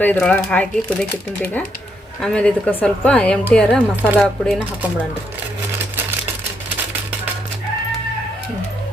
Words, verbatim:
ಇದ್ರೊಳಗೆ ಹಾಕಿ ಕುದಿಯಕ್ಕಿಟ್ಟಿನ್ರಿ ಈಗ. ಆಮೇಲೆ ಇದಕ್ಕೆ ಸ್ವಲ್ಪ ಎಮ್ ಟಿ ಆರ್ ಮಸಾಲ ಪುಡಿನ ಹಾಕೊಂಬಿಡೋಣ್ರಿ.